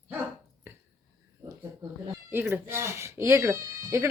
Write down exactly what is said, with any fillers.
इकडं इकडं इकडं